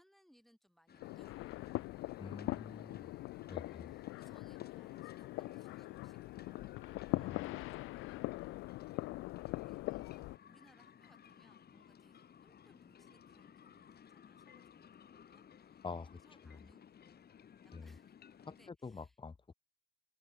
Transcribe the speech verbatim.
하는 일은 좀 많이 없더라고요. 음. 네네. 근데 저는 우리나라 학교 같으면 뭔가 되게 똘똘 뭉치는 그런 경우가 많잖아요. 서로 잘 모르고 아 그쵸. 서로 나누고 네. 약간 근데 학회도 막 많고.